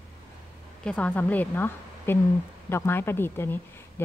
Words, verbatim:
เกสรสำเร็จเนาะเป็นดอกไม้ประดิษฐ์ตัวนี้